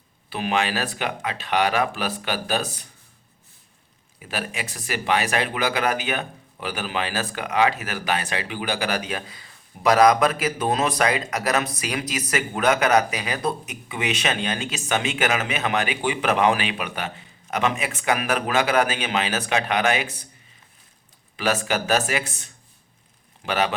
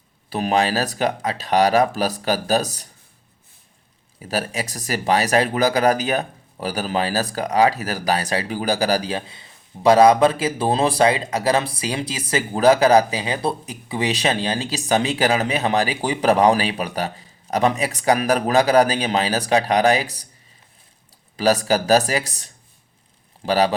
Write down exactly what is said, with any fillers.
तो माइनस का अठारह प्लस का दस, इधर एक्स से बाएं साइड गुणा करा दिया और इधर माइनस का आठ, इधर दाएं साइड भी गुणा करा दिया। बराबर के दोनों साइड अगर हम सेम चीज़ से गुणा कराते हैं तो इक्वेशन यानी कि समीकरण में हमारे कोई प्रभाव नहीं पड़ता। अब हम x का अंदर गुणा करा देंगे, माइनस का अठारह एक्स प्लस का दस एक्स बराबर